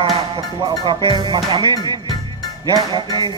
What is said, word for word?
Ketua O K P Mas Amin. Ya, nanti